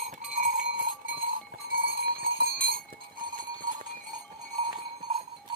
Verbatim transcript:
(no speech)